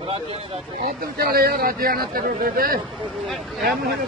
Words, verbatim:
ਆ ਤੂੰ ਚੱਲ ਯਾਰ ਅੱਜ ਆਣਾ ਤੇ ਰੋਡੇ ਤੇ